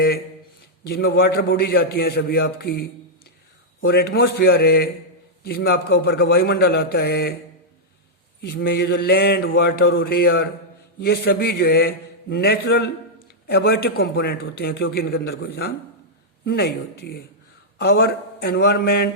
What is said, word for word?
है जिसमें water bodies आती हैं सभी आपकी, और एटमॉस्फेयर है जिसमें आपका ऊपर का वायुमंडल आता है। इसमें ये जो लैंड, वाटर और एयर, ये सभी जो है नेचुरल एबायोटिक कंपोनेंट होते हैं, क्योंकि इनके अंदर कोई जान नहीं होती है। Our environment